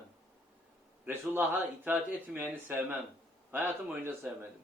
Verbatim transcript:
Resulullah'a itaat etmeyeni sevmem. Hayatım boyunca sevmedim.